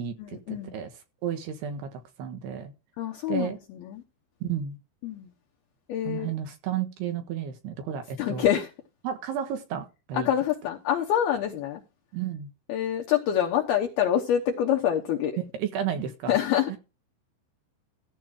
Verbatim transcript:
いいって言ってうんて、すっごい自然がたくさんで、うん。あ、そうなんでで、すね。うん、うん。えあの辺ー、のスタン系の国ですね。どこだスえっと、タン系。カカザフスタンがあ、いいって言ってた。カザフスタン。あ、そうなんですね。うん。えー、ちょっとじゃあまた行ったら教えてください、次。え、行かないですか？